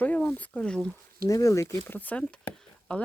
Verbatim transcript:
Що я вам скажу? Невеликий процент, але